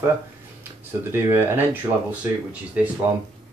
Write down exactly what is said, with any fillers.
So they do an entry level suit, which is this one,